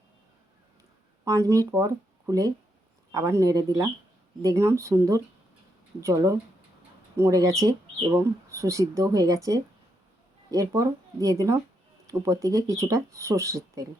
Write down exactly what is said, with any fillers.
পাঁচ মিনিট পর খুলে আবার নেড়ে দিলাম, দেখলাম সুন্দর জলও মরে গেছে এবং সুসিদ্ধ হয়ে গেছে। এরপর দিয়ে দিলাম উপর থেকে কিছুটা সর্ষের তেল।